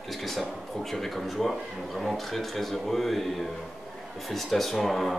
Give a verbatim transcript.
qu'est-ce que ça peut procurer comme joie. Donc vraiment très très heureux et, euh, et félicitations à